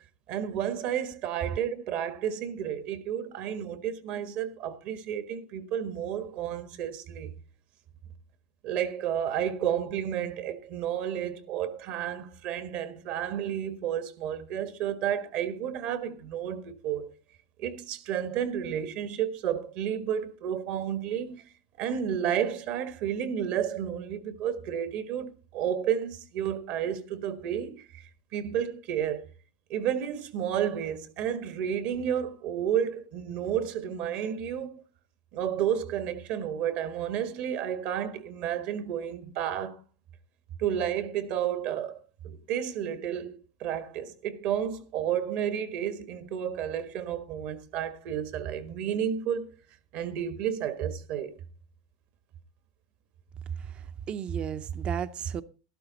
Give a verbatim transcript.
And once I started practicing gratitude, I noticed myself appreciating people more consciously. Like uh, I compliment, acknowledge, or thank friend and family for small gesture that I would have ignored before. It strengthened relationships subtly but profoundly, and life start feeling less lonely because gratitude opens your eyes to the way people care, even in small ways. And reading your old notes remind you of those connection over time. Honestly, I can't imagine going back to life without uh, this little practice. It turns ordinary days into a collection of moments that feels alive, meaningful, and deeply satisfied. Yes, that's so.